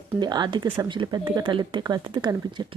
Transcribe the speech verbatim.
అధిక సమస్యలు పెద్దగా తలెత్తే పరిస్థితి కనిపించట్లేదు.